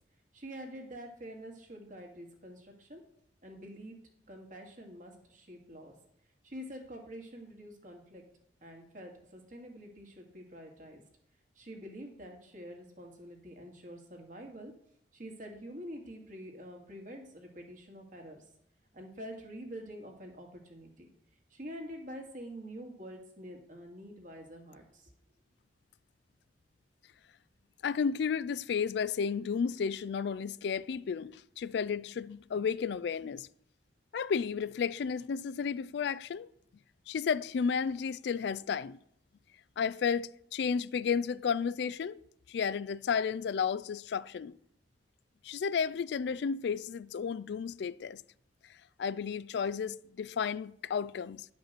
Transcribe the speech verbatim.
She added that fairness should guide reconstruction and believed compassion must shape laws. She said cooperation reduced conflict and felt sustainability should be prioritized. She believed that shared responsibility ensures survival. She said humanity pre- uh, prevents repetition of errors and felt rebuilding of an opportunity. She ended by saying new worlds need, uh, need wiser hearts. I concluded this phase by saying doomsday should not only scare people, she felt it should awaken awareness. I believe reflection is necessary before action. She said humanity still has time. I felt change begins with conversation. She added that silence allows destruction. She said every generation faces its own doomsday test. I believe choices define outcomes.